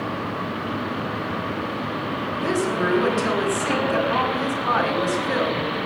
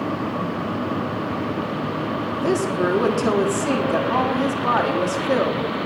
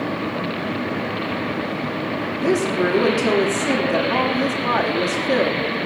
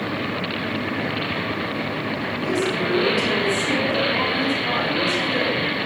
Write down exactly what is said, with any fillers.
This grew until it seemed that all his body was filled